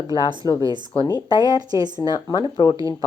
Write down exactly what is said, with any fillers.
గ్లాస్లో వేసుకొని తయారు చేసిన మన ప్రోటీన్